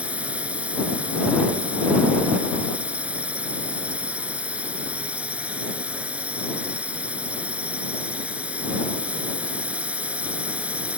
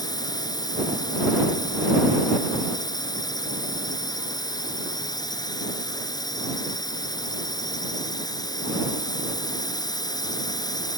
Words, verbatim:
(no speech)